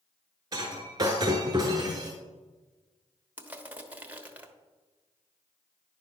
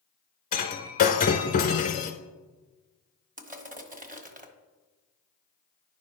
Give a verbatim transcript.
(no speech)